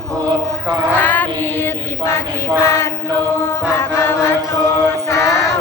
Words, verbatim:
ภุคามีติปฏิปันโนภะคะวะโตสา